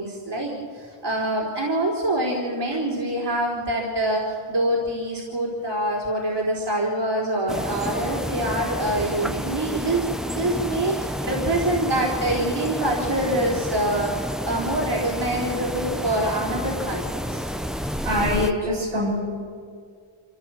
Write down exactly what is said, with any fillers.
It's like um, and also in men's we have that uh, dhotis, kurtas, whatever the salwars or or else they are uh, we this this may represent that the Indian culture is uh, uh, more recognizable for another countries. I just come